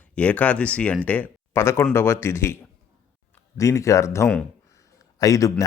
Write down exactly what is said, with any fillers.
ఏకాదశి అంటే పదకొండవ తిథి. దీనికి అర్థం ఐదు జ్ఞా